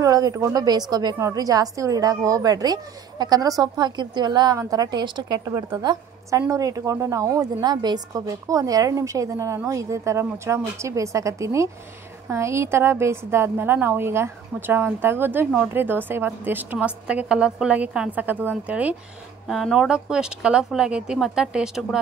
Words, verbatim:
ಒಳಗೆ ಇಟ್ಕೊಂಡು ಬೇಯಿಸ್ಕೋಬೇಕು ನೋಡ್ರಿ. ಜಾಸ್ತಿ ಉರಿ ಇಡಕ್ಕೆ ಹೋಗಬೇಡ್ರಿ, ಯಾಕಂದ್ರೆ ಸೊಪ್ಪು ಹಾಕಿರ್ತೀವಲ್ಲ ಒಂಥರ ಟೇಸ್ಟ್ ಕೆಟ್ಟು ಬಿಡ್ತದೆ. ಸಣ್ಣ ಉರಿ ಇಟ್ಕೊಂಡು ನಾವು ಇದನ್ನು ಬೇಯಿಸ್ಕೋಬೇಕು. ಒಂದು ಎರಡು ನಿಮಿಷ ಇದನ್ನು ನಾನು ಇದೇ ಥರ ಮುಚ್ಚಳ ಮುಚ್ಚಿ ಬೇಯಿಸಕತ್ತೀನಿ. ಈ ಥರ ಬೇಯಿಸಿದಾದ್ಮೇಲೆ ನಾವು ಈಗ ಮುಚ್ಚಳವನ್ನು ತೆಗೆದು ನೋಡ್ರಿ ದೋಸೆ ಮತ್ತು ಎಷ್ಟು ಮಸ್ತಾಗಿ ಕಲರ್ಫುಲ್ಲಾಗಿ ಕಾಣಿಸಕತ್ತದ ಅಂತೇಳಿ. ನೋಡೋಕ್ಕೂ ಎಷ್ಟು ಕಲರ್ಫುಲ್ ಆಗೈತಿ ಮತ್ತು ಟೇಸ್ಟ್ ಕೂಡ